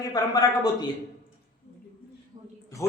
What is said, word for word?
की परंपरा कब होती है?